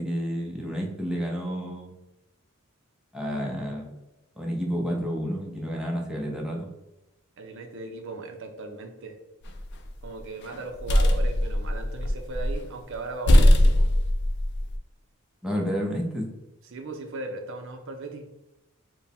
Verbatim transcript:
que el United le ganó a, a un equipo cuatro uno que no ganaban hace caleta de rato. El United es equipo muerto actualmente. Como que mata a los jugadores, pero mal Anthony se fue de ahí, aunque ahora va a volver. ¿Va a volver al United? Sí, pues sí fue de préstamo nomás para el Betis.